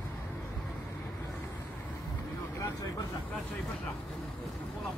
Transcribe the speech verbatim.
Kraća i brža, kraća i brža.